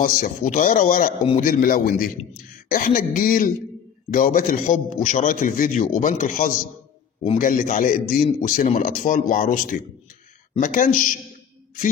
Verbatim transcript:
مصيف وطيارة ورق وموديل ملون دي. احنا الجيل جوابات الحب وشرايط الفيديو وبنك الحظ ومجلة علاء الدين وسينما الأطفال وعروستي. ما كانش